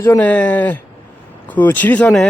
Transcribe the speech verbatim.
예전에 그 지리산에